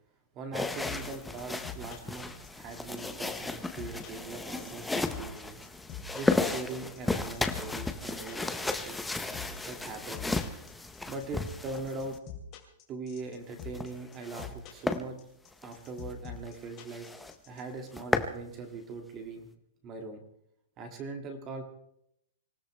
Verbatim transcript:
One accidental car last month had me during a Just sharing a random story that happened, but it turned out to be a entertaining. I laughed so much afterward, and I felt like I had a small adventure without leaving my room. Accidental call